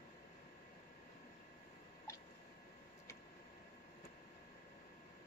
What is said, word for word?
(no speech)